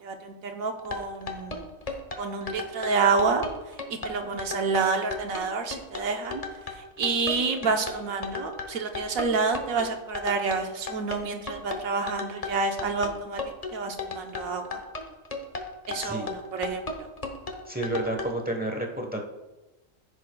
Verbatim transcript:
Llévate un termo con, con un litro de agua y te lo pones al lado del ordenador si te dejan y vas tomando. Si lo tienes al lado te vas a acordar y a veces uno mientras va trabajando ya es algo automático que vas tomando agua. Eso sí, uno, por ejemplo. Sí, es verdad, como tener recordatorio